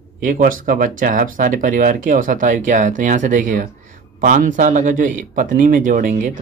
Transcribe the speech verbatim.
एक वर्ष का बच्चा है। अब सारे परिवार की औसत आयु क्या है, तो यहाँ से देखिएगा पाँच साल अगर जो पत्नी में जोड़ेंगे तो